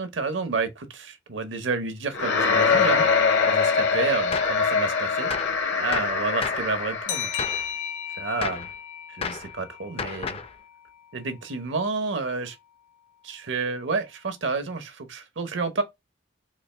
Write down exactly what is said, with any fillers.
Non, tu as raison. Bah, écoute, on va déjà lui dire comme tu l'as dit, hein, dans un secrétaire, heu, comment ça va se passer. Ah, on va voir ce qu'elle va me répondre. Ça, heu, je ne sais pas trop, mais effectivement, heu, je je fais ouais, je pense que tu as raison, il faut que je faut que je lui en parle